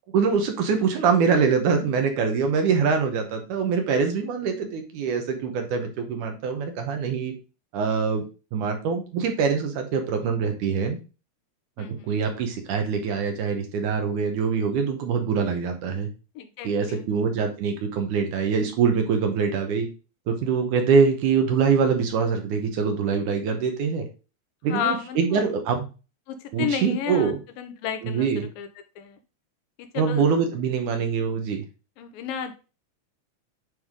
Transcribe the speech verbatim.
उस दिन मुझसे किसी ने पूछा नाम मेरा ले लेता, मैंने कर दिया और मैं भी हैरान हो जाता था और मेरे पेरेंट्स भी मान लेते थे कि ऐसा क्यों करता है, बच्चों को क्यों मारता है और मैंने कहा नहीं अ, मारता हूँ देखिए पेरेंट्स के साथ क्या प्रॉब्लम रहती है, हुँ, अगर हुँ। कोई आपकी शिकायत लेके आया, चाहे रिश्तेदार हो गए, जो भी हो गए, तो उनको बहुत बुरा लग जाता है, कि ऐसा एग्ज़ैक्टली। क्यों हो, जाते नहीं कोई कंप्लेंट आई या स्कूल में कोई कंप्लेंट आ गई, तो फिर वो कहते हैं कि वो धुलाई वाला विश्वास रखते हैं कि चलो धुलाई-वुलाई कर देते हैं। लेकिन वो हाँ, मतलब एक वो बार आप पूछते पूछिए नहीं हैं और तो तुरंत धुलाई करना जी, शुरू कर देते हैं, कि तो आप चलो बोलोगे तब भी नहीं मानेंगे वो। जी। बिना